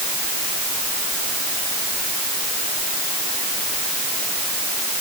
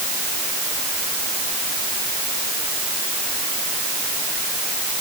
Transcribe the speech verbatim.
(no speech)